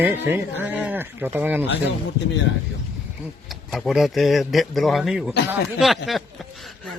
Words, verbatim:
Sí, sí, ah, lo estaban anunciando. Multimillonario. Acuérdate de, de los amigos.